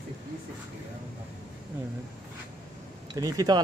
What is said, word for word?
สิบยี่สิบปีแล้วครับอืมทีนี้พี่ต้อง